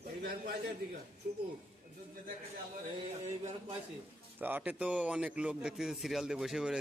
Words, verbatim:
আটে তো অনেক লোক দেখতেছে সিরিয়াল দিয়ে বসে পড়ে।